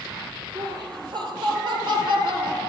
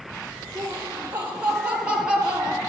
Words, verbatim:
(no speech)